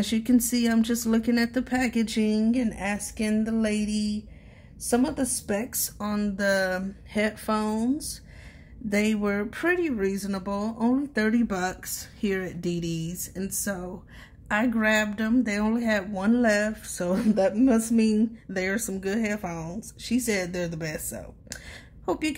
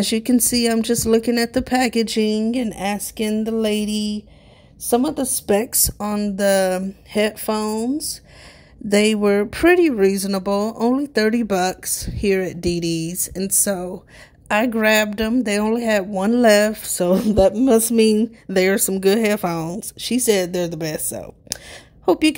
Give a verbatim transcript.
As you can see, I'm just looking at the packaging and asking the lady some of the specs on the headphones. They were pretty reasonable, only thirty bucks here at Dee Dee's. And so I grabbed them. They only had one left, so that must mean they're some good headphones. She said they're the best, so hope you